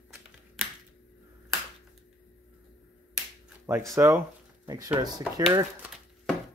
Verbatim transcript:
like so. Make sure it's secured.